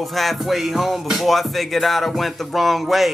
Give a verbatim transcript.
Halfway home before I figured out I went the wrong way.